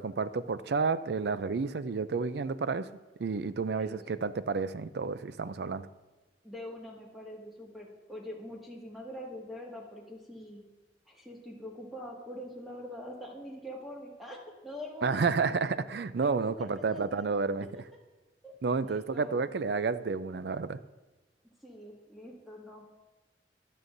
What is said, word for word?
comparto por chat, eh, las revisas y yo te voy guiando para eso. Y, y tú me avisas qué tal te parecen y todo eso y estamos hablando. De una me parece súper. Oye, muchísimas gracias de verdad, porque sí, ay, sí estoy preocupada por eso, la verdad, hasta ni siquiera por mí. Ah, no duermo. No, no, con falta de plata no duerme. No, entonces toca, toca No, que le hagas de una, la verdad. sí, listo, no.